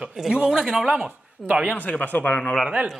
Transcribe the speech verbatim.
Y hubo una que no hablamos. Todavía no sé qué pasó para no hablar de él.